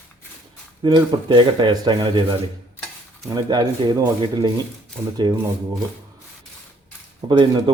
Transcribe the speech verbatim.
ഇതിനൊരു പ്രത്യേക ടേസ്റ്റ് അങ്ങനെ ചെയ്താൽ. അങ്ങനെ ആരും ചെയ്ത് നോക്കിയിട്ടില്ലെങ്കിൽ ഒന്ന് ചെയ്ത് നോക്കിക്കോളൂ. അപ്പോൾ ഇത് ഇന്നത്തെ